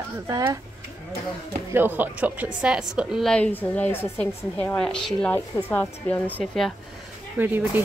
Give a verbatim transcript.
there. Little hot chocolate set. It's got loads and loads of things in here I actually like as well, to be honest with you. Really, really